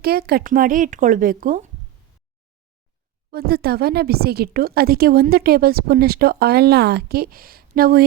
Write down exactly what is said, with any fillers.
ಗೆ ಕಟ್ ಮಾಡಿ ಇಟ್ಕೊಳ್ಬೇಕು. ಒಂದು ತವನ ಬಿಸಿಗಿಟ್ಟು ಅದಕ್ಕೆ ಒಂದು ಟೇಬಲ್ ಸ್ಪೂನಷ್ಟು ಆಯಿಲ್ನ ಹಾಕಿ ನಾವು